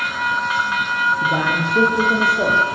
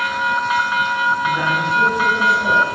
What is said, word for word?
Got instructed in the short.